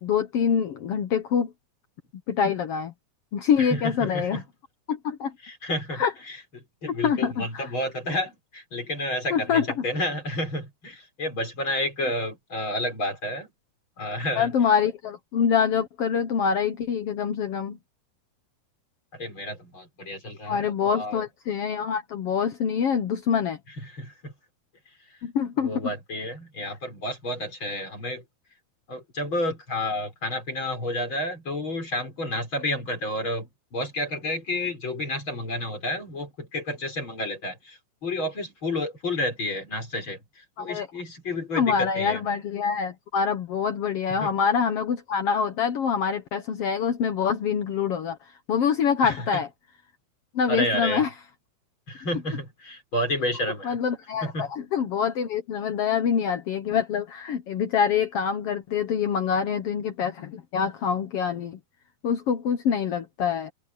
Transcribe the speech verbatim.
दो तीन घंटे खूब पिटाई लगाएँ। जी, ये कैसा रहेगा? बिल्कुल, मन तो बहुत होता है, लेकिन ऐसा कर नहीं सकते ना। ये बचपना एक अ, अलग बात है। अ, यार तुम्हारी करो, तुम जहाँ जॉब कर रहे हो तुम्हारा ही ठीक है कम से कम। अरे मेरा तो बहुत बढ़िया चल रहा है। हमारे बॉस तो और अच्छे हैं, यहाँ तो बॉस नहीं है, दुश्मन है। वो बात भी है, यहाँ पर बॉस बहुत अच्छे है हमें। अ, जब खा, खाना पीना हो जाता है तो शाम को नाश्ता भी हम करते हैं, और बॉस क्या करते हैं कि जो भी नाश्ता मंगाना होता है वो खुद के खर्चे से मंगा लेता है। पूरी ऑफिस फुल फुल रहती है नाश्ते से, तो इस हमारे इसकी भी कोई दिक्कत हमारा नहीं यार है। बढ़िया है, तुम्हारा बहुत बढ़िया है। हमारा हमें कुछ खाना होता है तो वो हमारे पैसों से आएगा, उसमें बॉस भी इंक्लूड होगा, वो भी उसी में खाता है। इतना अरे बेशरम अरे। है। बहुत ही बेशर्म है। मतलब दया- बहुत ही बेशरम है, दया भी नहीं आती है कि मतलब ये बेचारे ये काम करते हैं तो ये मंगा रहे हैं तो इनके पैसे से क्या खाऊं क्या नहीं, तो उसको कुछ नहीं लगता है।